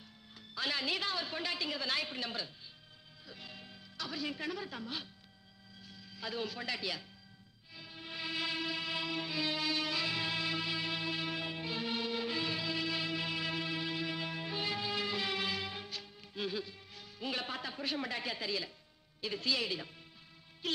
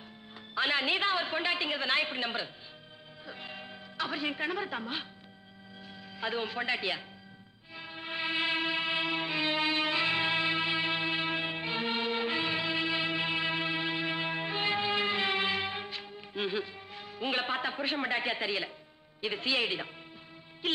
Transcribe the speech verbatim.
ஆனா நீதான் அவர் பொண்டாட்டிங்கிறத நான் எப்படி நம்புறது? அவர் என் கணவர் தாமா. அதுவும் பொண்டாட்டியா? உங்களை பார்த்தா புருஷன் பொண்டாட்டியா தெரியல. இது சிஐடி தான்.